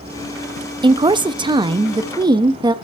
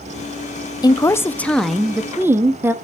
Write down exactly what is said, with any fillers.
In course of time, the queen felt